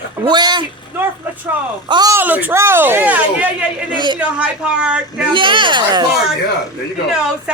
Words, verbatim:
Where? North Latrobe. Oh, Latrobe. Yeah, yeah, yeah. And then, yeah. you know, Hyde Park. Yeah. Hyde Park, yeah. There you go. You know,